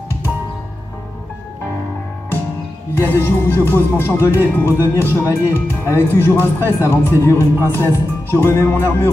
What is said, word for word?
Il y a des jours où je pose mon chandelier pour redevenir chevalier, avec toujours un stress avant de séduire une princesse. Je remets mon armure